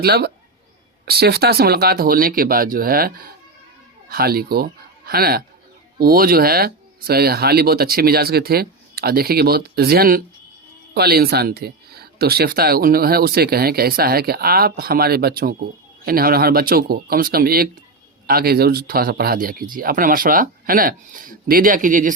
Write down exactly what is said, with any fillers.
मतलब शेफ्ता से मुलाकात होने के बाद जो है हाली को, है ना, वो जो है हाली बहुत अच्छे मिजाज के थे और देखे कि बहुत जहन वाले इंसान थे। तो शेफ्ता उन्हें उससे कहें कि ऐसा है कि आप हमारे बच्चों को, यानी हमारे बच्चों को कम से कम एक आगे ज़रूर थोड़ा सा पढ़ा दिया कीजिए, अपना मशवरा है ना दे दिया कीजिए।